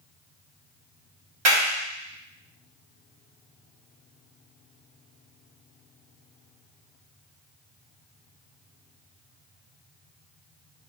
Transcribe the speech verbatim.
(no speech)